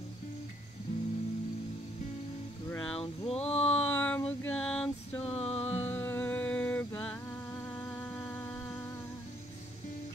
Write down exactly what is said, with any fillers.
Ground warm against our